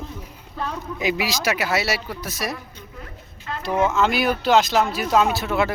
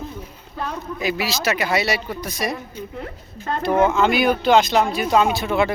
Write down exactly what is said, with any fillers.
এই ব্রিজটাকে হাইলাইট করতেছে। তো আমিও একটু আসলাম, যেহেতু আমি ছোটোখাটো